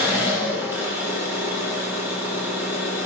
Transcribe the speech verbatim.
(no speech)